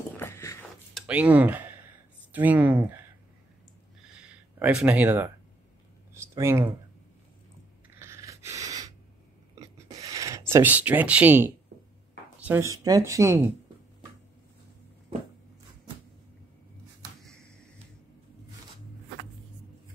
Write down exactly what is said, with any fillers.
String. String. Even naar hier. String. So stretchy. So stretchy.